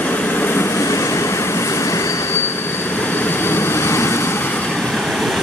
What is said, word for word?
(no speech)